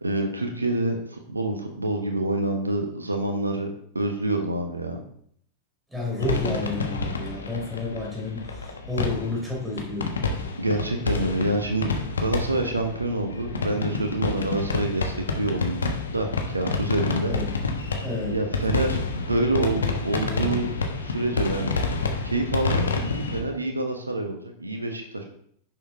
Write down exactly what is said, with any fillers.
Ee, Türkiye'de futbolun futbol gibi oynandığı zamanları özlüyorum abi ya. Yani ruhla oynuyorum ya. Ben Fenerbahçe'nin o ruhunu çok özlüyorum. Gerçekten öyle. Ya şimdi Galatasaray şampiyon oldu. Ben de sözüm ona Galatasaray'ı destekliyorum. Da ya bu üzerinde evet. Ya Fener böyle oldu. Olduğu sürece yani keyif alacak. Fener iyi Galatasaray olacak. İyi Beşiktaş